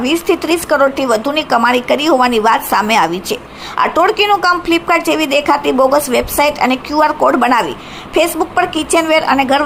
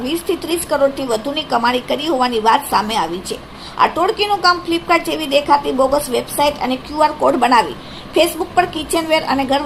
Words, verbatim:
વીસથી ત્રીસ કરોડથી વધુની કમાણી કરી હોવાની વાત સામે આવી છે. આ ટોળકીનું કામ ફ્લિપકાર્ટ જેવી દેખાતી બોગસ વેબસાઇટ અને ક્યુઆર કોડ બનાવી ફેસબુક પર કિચનવેર અને ઘર